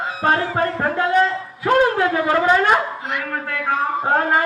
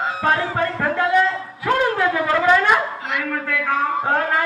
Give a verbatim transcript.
बारीक बारीक धंद्याला सोडून द्यायचे, बरोबर आहे ना? नाही म्हणते का?